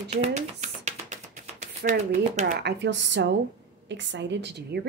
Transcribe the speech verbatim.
For Libra, I feel so excited to do your